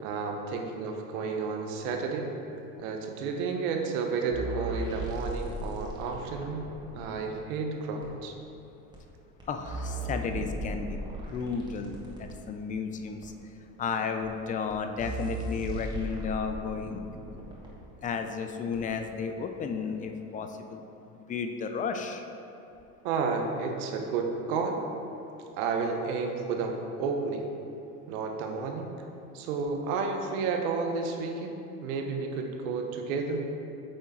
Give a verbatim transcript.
I'm thinking of going on Saturday. Uh, so do you think it's uh, better to go in the morning or afternoon? I hate crowds. Oh, Saturdays can be brutal at some museums. I would uh, definitely recommend uh, going as soon as they open, if possible. Beat the rush. Ah, it's a good call. I will aim for the opening, not the morning. So, are you free at all this weekend? Maybe we could go together.